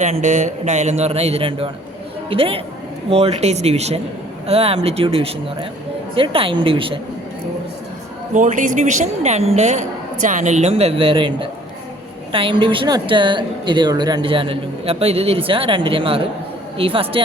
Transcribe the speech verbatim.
രണ്ട് ഡയൽ എന്ന് പറഞ്ഞാൽ ഇത് രണ്ടുമാണ്. ഇത് വോൾട്ടേജ് ഡിവിഷൻ, അത് ആംപ്ലിറ്റ്യൂഡ് ഡിവിഷൻ എന്ന് പറയാം. ഇത് ടൈം ഡിവിഷൻ. വോൾട്ടേജ് ഡിവിഷൻ രണ്ട് ചാനലിലും വെവ്വേറെ ഉണ്ട്. ടൈം ഡിവിഷൻ ഒറ്റ ഇതേ ഉള്ളൂ രണ്ട് ചാനലിലും. അപ്പോൾ ഇത് തിരിച്ചാൽ രണ്ടിനെ മാറും. ഈ ഫസ്റ്റ്